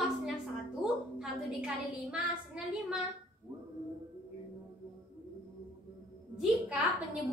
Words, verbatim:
hasilnya satu, satu dikali lima hasilnya lima. Jika penyebut